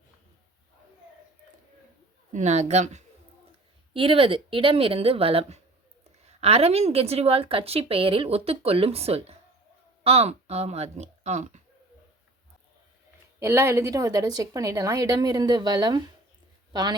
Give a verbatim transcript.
நகம். இருபது. இடமிருந்து வலம். அரவிந்த் கெஜ்ரிவால் கட்சி பெயரில் ஒத்துக்கொள்ளும் சொல். ஆம். ஆம் ஆத்மி. ஆம். எல்லாம் எழுதிட்டு ஒரு தடவை செக் பண்ணிடலாம். இடமிருந்து வலம், பானை